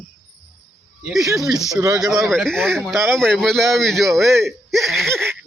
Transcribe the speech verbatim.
Bisu na kata mai. Tara mai pernah bijo, eh.